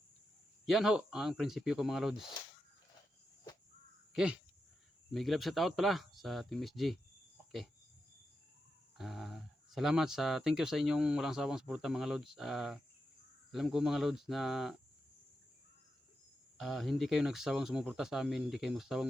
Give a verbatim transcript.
Yan ho ang prinsipyo ko mga lods. Okay. May glove shout out pala sa Team S G. Okay. Uh, salamat sa thank you sa inyong walang sawang suporta mga lods. Uh, alam ko mga lods na uh, hindi kayo nagsasawang sumuporta sa amin, hindi kayo magsasawang